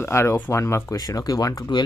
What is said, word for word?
are of one mark question. Okay, one to twelve